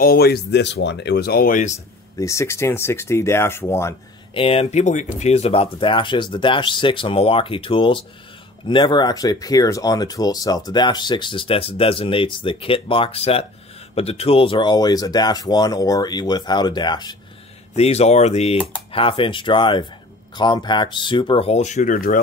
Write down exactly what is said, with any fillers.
always this one. It was always the sixteen sixty dash one. And people get confused about the dashes. The dash six on Milwaukee tools never actually appears on the tool itself. The dash six just des designates the kit box set, but the tools are always a dash one or without a dash. These are the half inch drive compact super hole shooter drill.